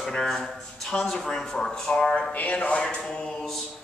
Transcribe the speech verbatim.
Tons of room for a car and all your tools.